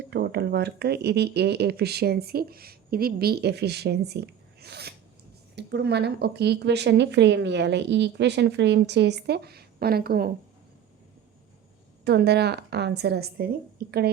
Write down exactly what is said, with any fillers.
Total work. ఇది ఏ efficiency, ఇది B efficiency. ఇప్పుడు మనం ఒక ఈక్వేషన్ని ఫ్రేమ్ చేయాలి. ఈ ఈక్వేషన్ ఫ్రేమ్ చేస్తే మనకు తొందర ఆన్సర్ వస్తుంది. ఇక్కడ